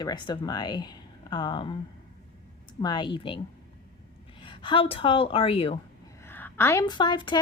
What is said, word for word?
the rest of my um, my evening. How tall are you? I am five ten.